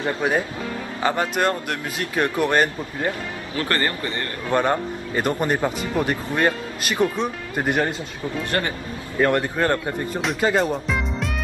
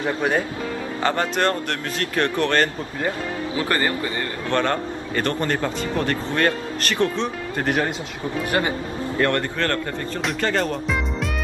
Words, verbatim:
Japonais, amateur de musique coréenne populaire. On connaît, on connaît. Ouais. Voilà. Et donc on est parti pour découvrir Shikoku. T'es déjà allé sur Shikoku? Jamais. Et on va découvrir la préfecture de Kagawa.